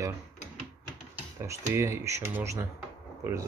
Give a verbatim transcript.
Так что ей еще можно пользоваться.